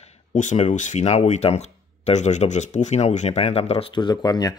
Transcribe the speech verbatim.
ósmy był z finału i tam też dość dobrze z półfinału, już nie pamiętam teraz, który dokładnie.